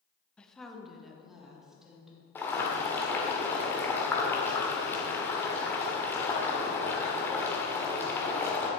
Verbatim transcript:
I found it at last, and...